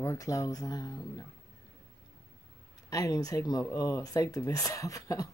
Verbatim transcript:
Work clothes on. I didn't even take my uh, safety vest off.